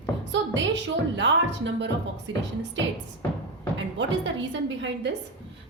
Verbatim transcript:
So they show large number of oxidation states. And what is the reason behind this?